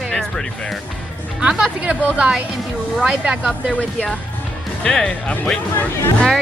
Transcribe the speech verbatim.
fair. It's pretty fair. I'm about to get a bullseye and be right back up there with you. Okay, I'm waiting for it. All right.